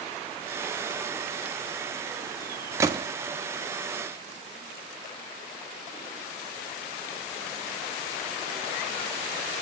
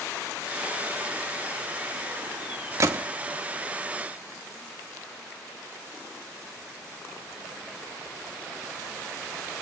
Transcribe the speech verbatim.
(no speech)